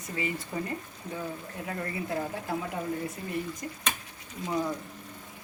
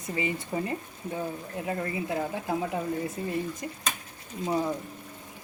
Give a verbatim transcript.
వేయించుకొని ఎర్రగా వేగిన తర్వాత టమాటాలు వేసి వేయించి